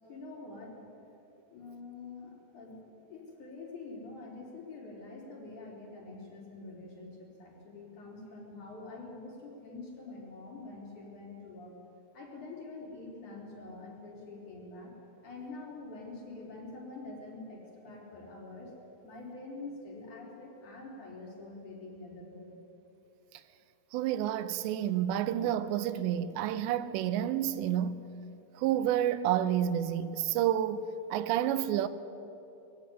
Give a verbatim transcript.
You know what? Uh, uh, it's crazy, you know. I recently realized the way I get anxious in relationships actually comes from how I used to clinch to my mom when she went to work. I couldn't even eat lunch uh, until she came back. And now, when she, when someone doesn't text back for hours, my brain still acts like I'm tired soul waiting near the door. Oh my god, same, but in the opposite way. I had parents, you know, who were always busy. So I kind of learned